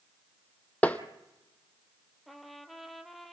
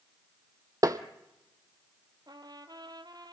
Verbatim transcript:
(no speech)